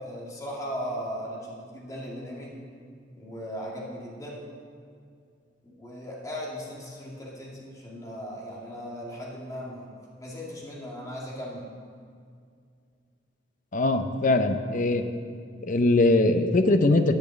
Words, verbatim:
الصراحة أنا اتشددت جدا للأنمي وعجبني جدا، وقاعد مستني السيزون التالت ينزل عشان آه، يعني أنا لحد ما ما زهقتش منه، أنا عايز أكمل. اه فعلا إيه ال- فكره ان انت